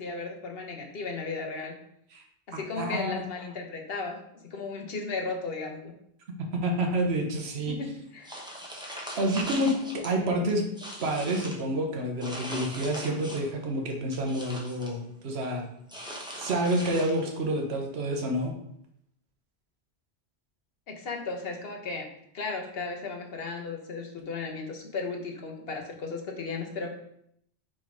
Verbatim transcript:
a ver de forma negativa en la vida real. Así como que las Ah, malinterpretaba, así como un chisme roto, digámoslo. de hecho sí. Así como que hay partes padres, supongo, que de lo que te dijeras siempre te deja como que pensando algo, o sea, sabes que hay algo oscuro detrás de todo eso, ¿no? Exacto, o sea, es como que, claro, cada vez se va mejorando, se es un entrenamiento súper útil como que para hacer cosas cotidianas, pero